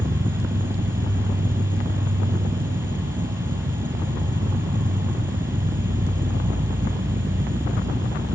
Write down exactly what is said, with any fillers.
(no speech)